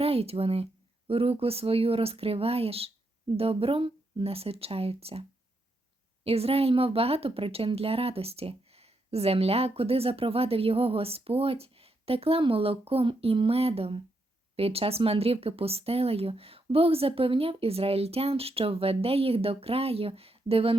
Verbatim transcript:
Грають вони, руку свою розкриваєш, добром насичаються. Ізраїль мав багато причин для радості. Земля, куди запровадив його Господь, текла молоком і медом. Під час мандрівки пустелею Бог запевняв ізраїльтян, що введе їх до краю, де вони